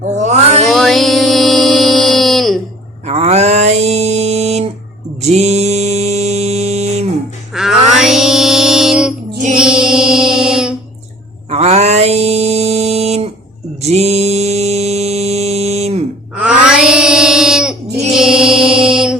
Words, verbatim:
غين عين جيم عين جيم عين جيم عين جيم